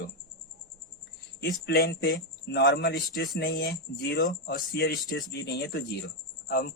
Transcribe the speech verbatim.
इस प्लेन पे normal stress नहीं है जीरो और शियर स्ट्रेस भी नहीं है तो जीरो। अब